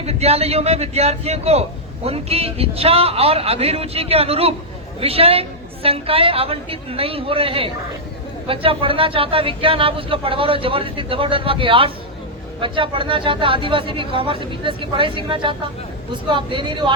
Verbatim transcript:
विद्यालयों में विद्यार्थियों को उनकी इच्छा और अभिरुचि के अनुरूप विषय संकाय आवंटित नहीं हो रहे हैं। बच्चा पढ़ना चाहता विज्ञान, आप उसको पढ़वा रहे हो जबरदस्ती दबाव डलवा के आर्ट्स। बच्चा पढ़ना चाहता आदिवासी भी, कॉमर्स बिजनेस की पढ़ाई सीखना चाहता, उसको आप दे नहीं रहे हो